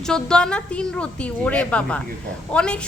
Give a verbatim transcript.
চোদ্দ আনা তিন রতি, ওরে বাবা অনেক